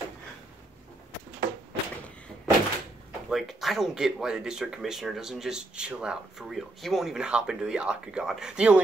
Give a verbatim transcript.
Like, I don't get why the district commissioner doesn't just chill out, for real. He won't even hop into the octagon. The only